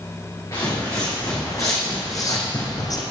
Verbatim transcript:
(no speech)